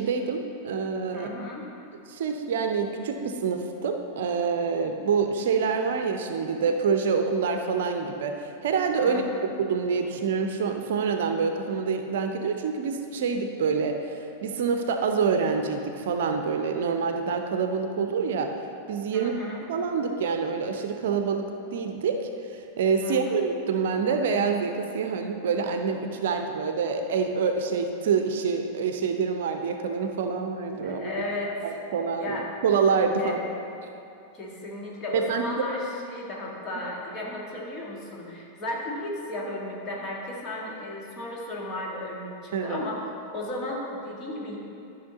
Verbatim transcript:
Hı Eee, hı. şey, yani, küçük bir sınıftım. Eee, bu şeyler var ya şimdi de proje okullar falan gibi. Herhâlde öyle bir Evet. okudum diye düşünüyorum. Şu an sonradan böyle kafama de dank ediyor. Çünkü biz şeydik böyle, bir sınıfta az öğrenciydik falan böyle. Normalde daha kalabalık olur ya, biz Hı yirmi hı. falandık yani öyle aşırı kalabalık değildik. Eee, Hı siyah hı. önlüktüm ben de, beyaz yaka, siyah önlük. Böyle annem ütülerdi böyle el ö şey tığ işi, eee, şeylerim vardı, yakalarım falan vardı. E evet. falan, Ya, kolalardı e falan. kesinlikle. O zamanlar şeydi hatta, İrem hatırlıyor musun? Zaten hep siyah önlükte herkes, hani, eee, sonra sonra mavi önlük çıktı ama Evet. o zaman dediğin gibi